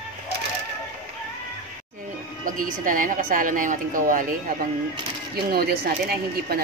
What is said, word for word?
Magigisa na na, nakasalo na yung ating kawali habang yung noodles natin ay hindi pa na